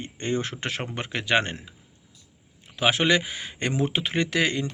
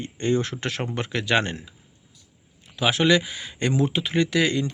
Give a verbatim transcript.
এই ওষুধটা সম্পর্কে জানেন। তো আসলে এই মূত্রথলিতে